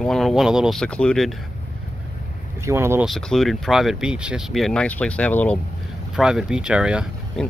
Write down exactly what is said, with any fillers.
You want, want a little secluded, if you want a little secluded private beach, this would be a nice place to have a little private beach area. I mean,